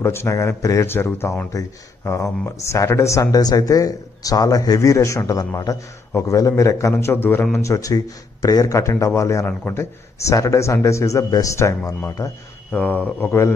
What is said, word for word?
ఇప్పుడు వచ్చినా కానీ ప్రేయర్స్ జరుగుతూ ఉంటాయి. సాటర్డే సండేస్ అయితే చాలా హెవీ రష్ ఉంటుంది అనమాట. ఒకవేళ మీరు ఎక్కడి నుంచో దూరం నుంచి వచ్చి ప్రేయర్కి అటెండ్ అవ్వాలి అని అనుకుంటే Saturday Sundays is the best time అనమాట. ఒకవేళ